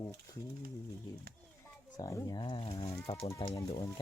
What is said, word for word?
Okay. So ayan, papunta yan doon.